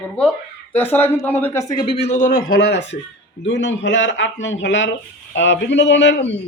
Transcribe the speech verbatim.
করবো। তো এছাড়া কিন্তু আমাদের কাছ থেকে বিভিন্ন ধরনের হলার আছে, দুই নং হলার, আট নং হলার, বিভিন্ন ধরনের